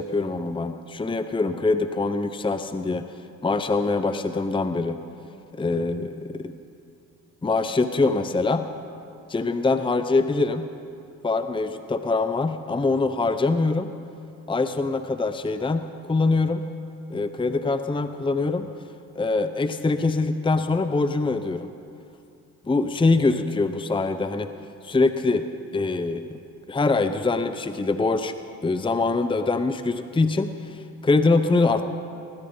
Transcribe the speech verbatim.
yapıyorum ama ben. Şunu yapıyorum, kredi puanım yükselsin diye. Maaş almaya başladığımdan beri. Ee, maaş yatıyor mesela. Cebimden harcayabilirim. Var, mevcutta param var. Ama onu harcamıyorum. Ay sonuna kadar şeyden kullanıyorum. E, kredi kartından kullanıyorum. E, ekstra kesildikten sonra borcumu ödüyorum. Bu şey gözüküyor bu sayede. Hani sürekli e, her ay düzenli bir şekilde borç e, zamanında ödenmiş gözüktüğü için kredi notunu art,